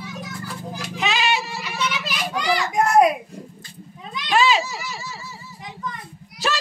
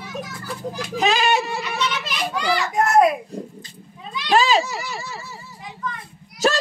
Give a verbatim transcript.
Head! Head! Head!